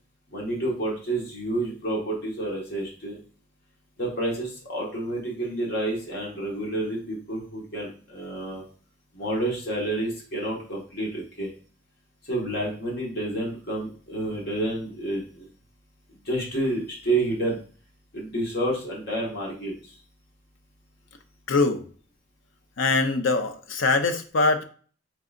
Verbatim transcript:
money to purchase huge properties or assets, the prices automatically rise, and regularly people who can uh, modest salaries cannot complete. Okay, so black money doesn't come uh, doesn't uh, just uh, stay hidden; it distorts entire markets. True. And the saddest part